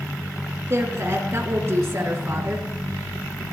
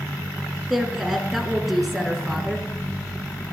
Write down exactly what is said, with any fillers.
"Their pet, that will do," said her father.